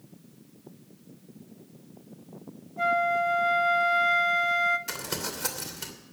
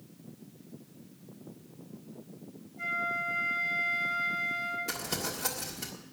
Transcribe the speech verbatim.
(no speech)